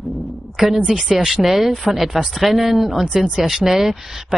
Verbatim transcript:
können sich sehr schnell von etwas trennen und sind sehr schnell bei